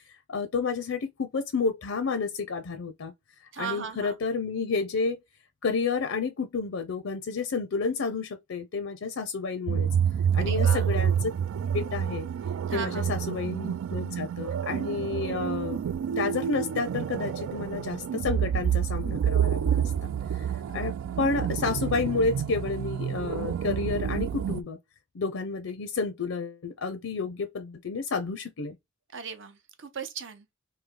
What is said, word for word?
अ, तो माझ्यासाठी खूपच मोठा मानसिक आधार होता हां, आणि हां, खरं हां. तर मी हे जे करिअर आणि कुटुंब दोघांचे जे संतुलन साधू शकते, ते माझ्या सासूबाईंमुळेच आणि अरे या वाह! सगळ्यांचं क्रेडिट आहे, ते हां, माझ्या हां. सासूबाईंमुळेच जातं आणि अ, त्या जर नसत्या तर कदाचित मला जास्त संकटांचा सामना करावा लागला असता. अ, पण सासूबाईंमुळेच केवळ मी अ, करिअर आणि कुटुंब दोघांमध्येही संतुलन अगदी योग्य पद्धतीने साधू शकले. अरे वाह! खूपच छान.